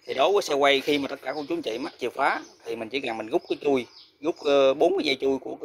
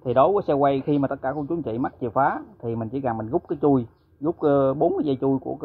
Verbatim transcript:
Thì đối với xe quay khi mà tất cả cô chú anh chị mắc chìa phá thì mình chỉ cần mình rút cái chui, rút bốn cái dây chui của